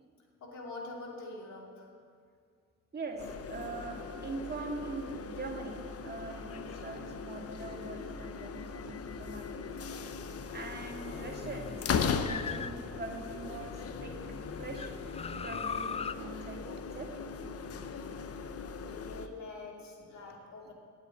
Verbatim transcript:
Okay, what about the Europe? Yes, uh, inform Germany. Uh, it serves more travel supermarkets and restaurants. Consumers pick fresh produce on site itself. Okay, let's like open